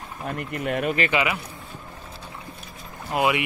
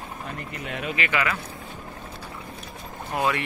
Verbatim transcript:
पानी की लहरों के कारण। और